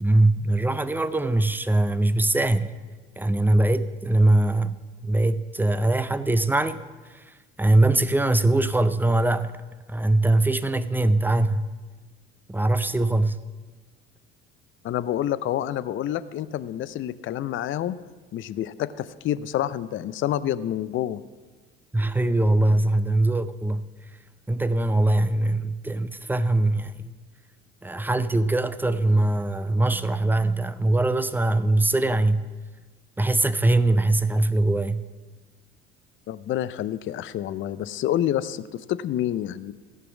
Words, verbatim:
مم. الراحة دي برضو مش مش بالساهل. يعني أنا بقيت لما بقيت ألاقي حد يسمعني، يعني بمسك فيه ما بسيبوش خالص، اللي هو لا، أنت مفيش منك اتنين، تعالى. ما أعرفش أسيبه خالص. انا بقول لك اهو، انا بقول لك انت من الناس اللي الكلام معاهم مش بيحتاج تفكير بصراحة، انت انسان ابيض من جوه. حبيبي والله يا صاحبي، ده من ذوقك والله. أنت كمان والله، يعني بت- بتتفهم يعني حالتي وكده أكتر ما ما أشرح بقى. أنت مجرد بس ما بتبصلي يعني بحسك فاهمني، بحسك عارف اللي جوايا. ربنا يخليك يا اخي والله. بس قول لي، بس بتفتقد مين يعني؟